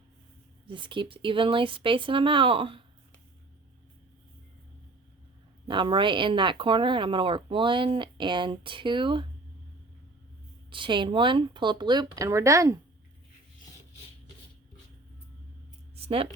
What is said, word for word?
Just keep evenly spacing them out. Now I'm right in that corner, and I'm going to work one and two, chain one, pull up a loop, and we're done. Snip.